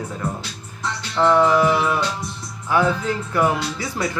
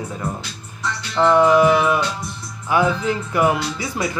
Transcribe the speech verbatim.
at all. uh, I think um, this might